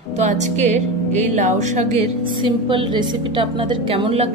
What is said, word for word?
তো আজকের এই লাউ শাকের সিম্পল রেসিপিটা আপনাদের কেমন লাগলো